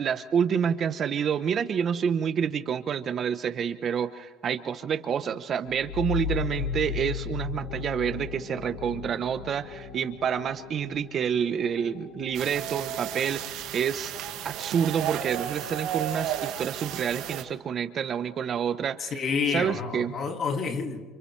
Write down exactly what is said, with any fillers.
las últimas que han salido, mira que yo no soy muy criticón con el tema del C G I, pero hay cosas de cosas, o sea, ver cómo literalmente es una pantalla verde que se recontranota y para más Inri que el, el libreto, el papel, es absurdo porque entonces salen con unas historias surreales que no se conectan la una con la otra. Sí, o, ¿Sabes qué? o- o- es-